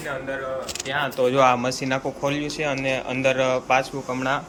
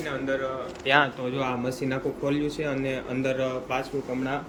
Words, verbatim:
અંદર ત્યાં તો જો આ મશીન આખું ખોલ્યું છે અને અંદર પાસબુક હમણાં